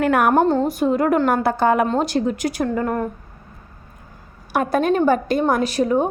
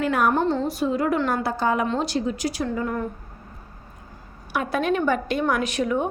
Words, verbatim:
నీ నామము సూర్యుడున్నంత కాలము చిగుర్చుచుండును. అతనిని బట్టి మనుషులు